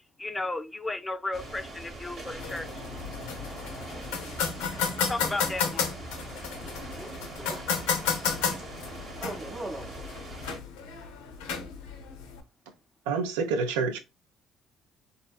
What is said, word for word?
you know, you ain't no real Christian if you don't go to church. Talk about that one. Hold on, hold on. I'm sick of the church.